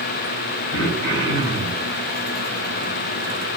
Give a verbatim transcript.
(no speech)